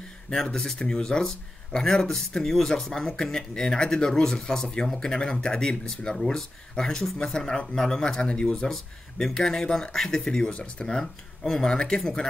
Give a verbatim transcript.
نعرض السيستم يوزرز. راح نعرض السيستم يوزرز، طبعا ممكن نعدل الرولز الخاصه فيهم، ممكن نعمل لهم تعديل بالنسبه للرولز. راح نشوف مثلا معلومات عن اليوزرز، بامكاني ايضا احذف اليوزرز. تمام. عموما انا كيف ممكن